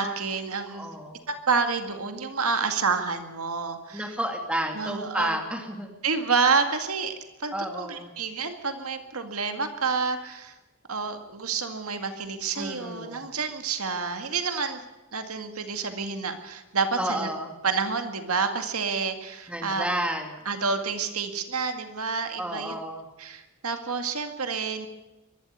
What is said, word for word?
Akin ang Oo. isang bagay doon yung maaasahan mo. Naku, ta Oo, tumpak. 'di ba? Kasi 'pag totoong Oo. kaibigan 'pag may problema ka, o gusto mong may makinig sa'yo, Mm. nandiyan siya. Hindi naman natin puwedeng sabihin na dapat sa lahat Oo. ng panahon, 'di ba? Kasi, ah, Nandiyan. adulting stage na, 'di ba? Iba yung Oo. tapos siyempre